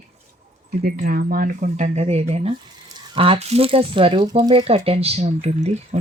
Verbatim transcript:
ఇది డ్రామా అనుకుంటాం కదా ఏదైనా. ఆత్మిక స్వరూపం యొక్క అటెన్షన్ ఉంటుంది.